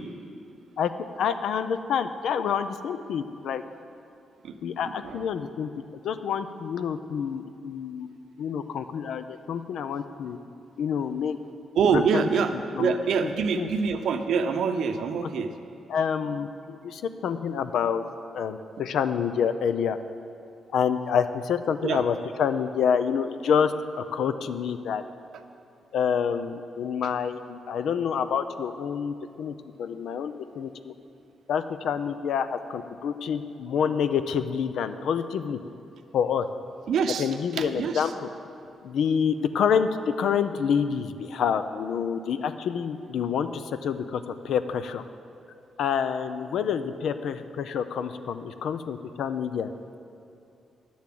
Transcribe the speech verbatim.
I, I, I understand. Yeah, we're on the same page. Like, we are actually on the same page. I just want to, you know, to, to you know, conclude. Uh, there's something I want to, you know, make Oh yeah, reference to yeah, from yeah, yeah. Give me, give me a point. Yeah, I'm all ears. I'm all okay. ears. Um, you said something about um, social media earlier, and as you said something Yeah. about social media, you know, it just occurred to me that um, in my, I don't know about your own vicinity, but in my own vicinity, that social media has contributed more negatively than positively for us. I can Yes. give you an Yes. example. The the current the current ladies we have, you know, they actually they want to settle because of peer pressure. And where does the peer pre- pressure comes from? It comes from social media.